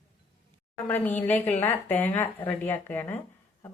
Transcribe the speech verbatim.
നമ്മൾ മീനിലേക്കുള്ള തേങ്ങ റെഡിയാക്കുകയാണ്.